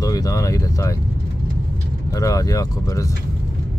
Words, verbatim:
Ovih dana ide taj rad jako brzo.